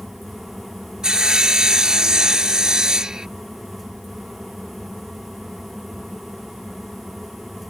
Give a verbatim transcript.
(no speech)